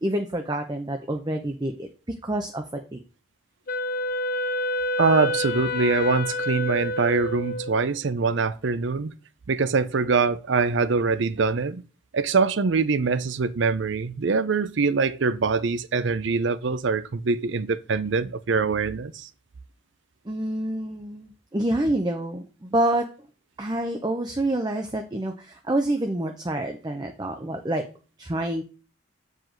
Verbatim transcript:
even forgotten that already did it because of fatigue. Absolutely. I once cleaned my entire room twice in one afternoon because I forgot I had already done it. Exhaustion really messes with memory. Do you ever feel like your body's energy levels are completely independent of your awareness? Mm, yeah, you know, but I also realized that, you know, I was even more tired than I thought. What, like trying